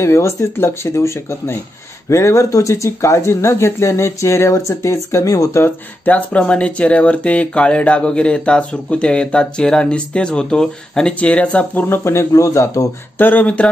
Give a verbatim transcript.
व्यवस्थित लक्ष देऊ शकत नाही. वेळेवर त्वचेची काळजी न घेतल्याने चेहऱ्यावरचं तेज कमी होतं. त्याचप्रमाणे चेहऱ्यावर ते काळे डाग वगैरे येतात, सुरकुत्या येतात, चेहरा निस्तेज होतो आणि चेहऱ्याचा पूर्णपणे ग्लो जातो. तर मित्रांनो